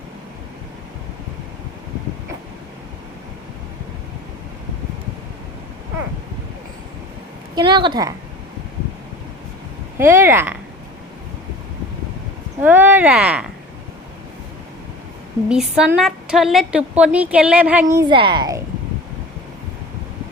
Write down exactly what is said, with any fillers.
কেনেকুৱা কথা হেৰা অ'ৰা বিচনাত থ'লে টোপনি কেলে ভাঙি যায়